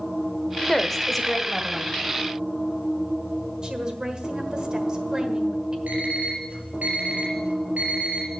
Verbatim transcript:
Thirst is a great leveler. She was racing up the steps, flaming with anger.